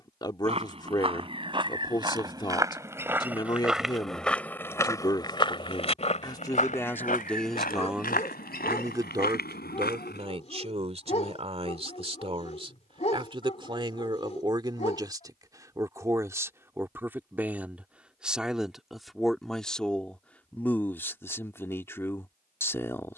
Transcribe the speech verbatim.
a breath of prayer, a pulse of thought, to memory of him, to birth of him. After the dazzle of day is gone, only the dark, dark night shows to my eyes the stars. After the clangor of organ majestic, or chorus, or perfect band, silent athwart my soul, moves the symphony true. Sails.